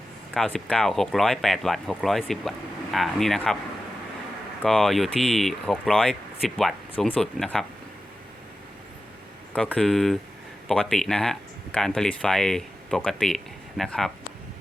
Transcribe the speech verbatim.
เก้าสิบเก้า หกร้อยแปดวัตต์หกร้อยสิบวัตต์อ่านี่นะครับก็อยู่ที่หกร้อยสิบวัตต์สูงสุดนะครับก็คือปกตินะฮะการผลิตไฟปกตินะครับ